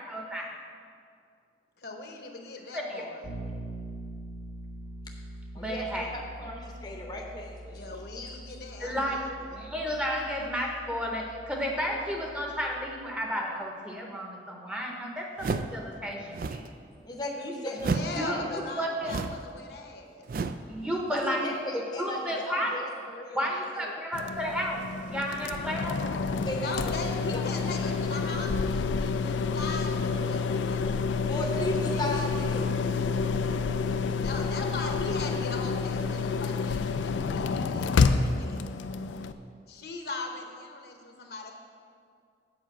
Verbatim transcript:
outside. Cause we didn't even get that far. But hey. Skated right past. Yeah, we didn't get that. Like, he was like, he gets my spoiler. Cause at first he was gonna try to leave where I got a hotel room or some wine. Um, that's some facilitation. It's like you said, yeah, you fucking, you but like, you was in college. Why you took him up to the house? Y'all can't play home. They don't. They he can't take him to the house. Or leave the guy. No, that's why he had to get a hotel. She's already in a relationship with somebody.